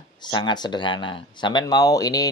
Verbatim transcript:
sangat sederhana. Sampean mau ini